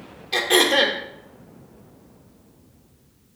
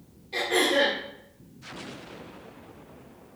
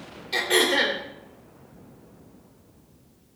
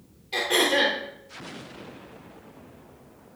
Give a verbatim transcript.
(no speech)